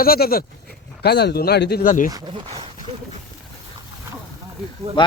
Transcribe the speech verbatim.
काय झालं तू नाडी तिथे झाली